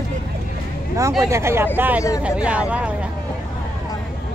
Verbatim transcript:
น้องควรจะขยับได้เลยแถวยาวมากเลยค่ะ